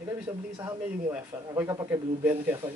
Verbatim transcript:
kita bisa beli sahamnya Unilever. Aku kan pakai Blue Band kayak